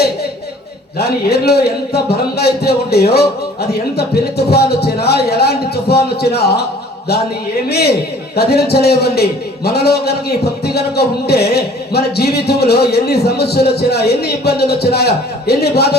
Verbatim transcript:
దాని ఏర్లు ఎంత బలంగా అయితే ఉంటాయో అది ఎంత పెను తుఫాను వచ్చినా ఎలాంటి తుఫాను వచ్చినా దాన్ని ఏమీ కదిలించలేవండి. మనలో కనుక ఈ భక్తి కనుక ఉంటే మన జీవితంలో ఎన్ని సమస్యలు వచ్చినా, ఎన్ని ఇబ్బందులు వచ్చినా, ఎన్ని బాధ